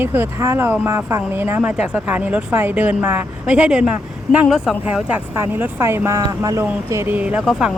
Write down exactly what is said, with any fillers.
นี่คือถ้าเรามาฝั่งนี้นะมาจากสถานีรถไฟเดินมาไม่ใช่เดินมานั่งรถสองแถวจากสถานีรถไฟมามาลงเจดีย์แล้วก็ฝั่ง